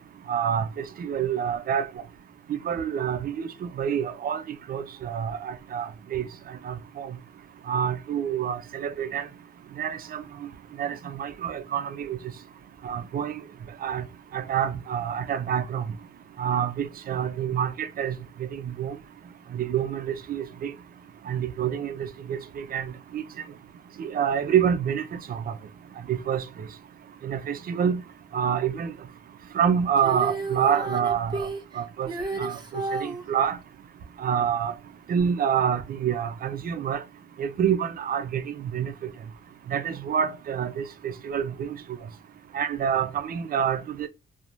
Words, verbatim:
uh, festival uh, where people uh, we used to buy uh, all the clothes uh, at uh, place at our home uh, to uh, celebrate, and there is some there is a micro economy which is uh, going at, at our uh, at our background, uh, which uh, the market is getting boom, and the loom industry is big, and the clothing industry gets big, and each and see uh, everyone benefits out of it at the first place. In a festival, uh, even from uh, Today flour wanna be uh, uh, person uh, who's selling beautiful. flour uh, till uh, the uh, consumer, everyone are getting benefited. That is what uh, this festival brings to us. And uh, coming uh, to this